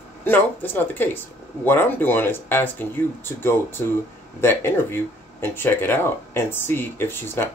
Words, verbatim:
No, that's not the case. What I'm doing is asking you to go to that interview and check it out and see if she's not